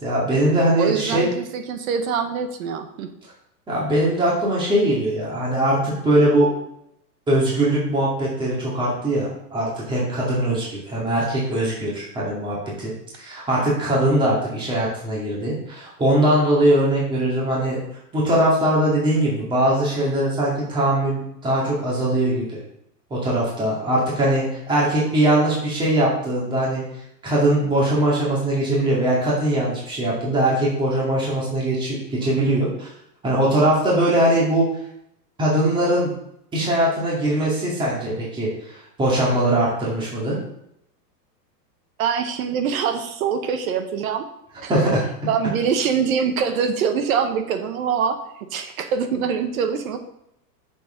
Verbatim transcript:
Ya benim de O hani yüzden şey kimse kimseyi tahmin etmiyor. ya benim de aklıma şey geliyor ya. Hani artık böyle bu özgürlük muhabbetleri çok arttı ya. Artık hem kadın özgür hem erkek özgür hani muhabbeti. Artık kadın da artık iş hayatına girdi. Ondan dolayı örnek veriyorum hani bu taraflarda dediğin gibi bazı şeylere sanki tahammül daha çok azalıyor gibi. O tarafta artık hani erkek bir yanlış bir şey yaptığında hani kadın boşama aşamasına geçebiliyor veya kadın yanlış bir şey yaptığında erkek boşama aşamasına geç, geçebiliyor. Hani o tarafta böyle hani bu kadınların iş hayatına girmesi sence peki boşanmaları arttırmış mıdır? Ben şimdi biraz sol köşe yapacağım. Ben bilişimciyim, kadın çalışan bir kadınım ama kadınların çalışması